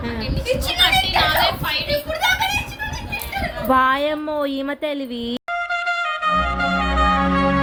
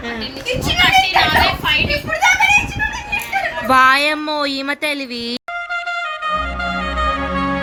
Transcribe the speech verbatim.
వాయమ్మో ఈమె తెలివి.